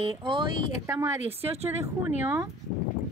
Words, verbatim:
Eh, hoy estamos a dieciocho de junio